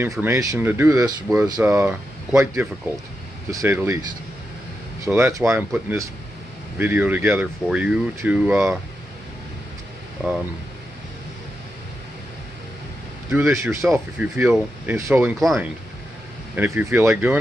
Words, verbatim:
Information to do this was uh, quite difficult, to say the least. So that's why I'm putting this video together for you to uh, um, do this yourself if you feel so inclined, and if you feel like doing it.